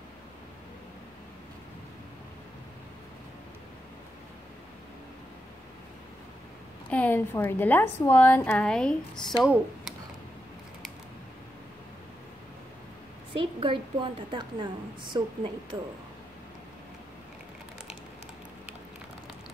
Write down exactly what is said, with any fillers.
And for the last one ay soap. Safeguard po ang tatak ng soap na ito.